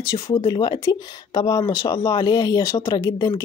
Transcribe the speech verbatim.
تشوفوه دلوقتي. طبعا ما شاء الله عليها هي شاطرة جدا